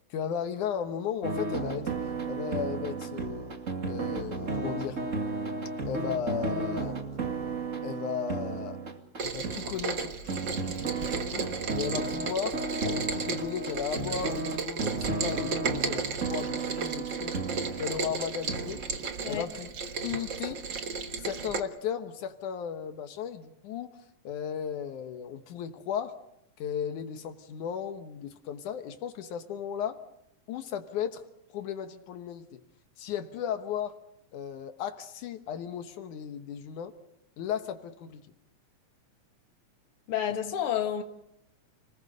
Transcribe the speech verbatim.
qu'elle va arriver à un moment où en fait elle va être, elle va, elle va être euh, euh, comment dire, elle va, elle va, elle va tout connaître, et elle va pouvoir, les données qu'elle va avoir, c'est pas les données qu'elle va pouvoir, elle aura emmagasiné, elle va imiter certains acteurs ou certains euh, machins, et du coup, euh, on pourrait croire qu'elle ait des sentiments ou des trucs comme ça. Et je pense que c'est à ce moment-là où ça peut être problématique pour l'humanité. Si elle peut avoir euh, accès à l'émotion des, des humains, là, ça peut être compliqué. Bah, de toute façon, euh,